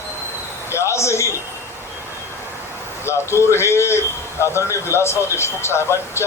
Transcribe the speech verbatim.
आजही लातूर हे आदरणीय विलासराव देशमुख साहेबांच्या